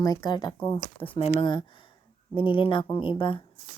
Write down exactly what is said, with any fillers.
May cart ako. Tapos may mga binili na akong iba.